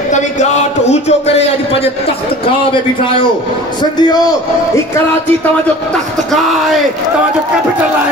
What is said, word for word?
तभी घाट ऊंचो करे अज पंहिंजे तख्त खां में बिठायो। सिंधियो ही कराची तव्हांजो तख्त खां आहे, तव्हांजो कैपिटल आहे।